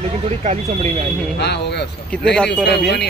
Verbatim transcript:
लेकिन थोड़ी काली चमड़ी में आई है। हाँ हो गया उसका। कितने दांत पर है अभी?